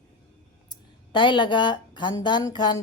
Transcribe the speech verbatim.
তাই লাগা খানদান খান